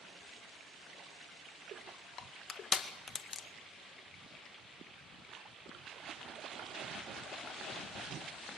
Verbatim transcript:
(no speech)